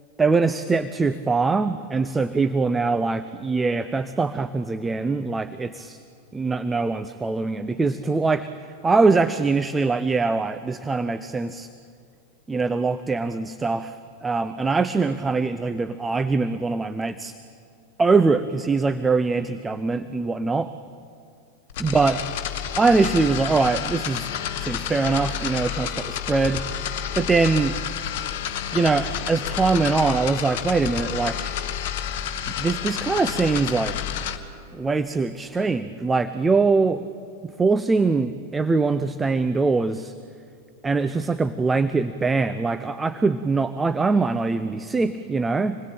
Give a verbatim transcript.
they went a step too far, and so people are now like, yeah, if that stuff happens again, like it's no, no one's following it. Because to like, I was actually initially like, yeah, all right, this kind of makes sense, you know, the lockdowns and stuff. Um, and I actually remember kind of getting into like a bit of an argument with one of my mates over it, because he's like very anti-government and whatnot. But I initially was like, all right, this is, seems fair enough, you know, trying to stop the spread. But then, you know, as time went on, I was like, wait a minute, like, this this kind of seems like way too extreme. Like, you're forcing everyone to stay indoors, and it's just like a blanket ban. Like, I, I could not, like, I might not even be sick, you know?